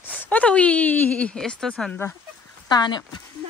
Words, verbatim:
ओ त उही यस्तो छ नि त तान्यो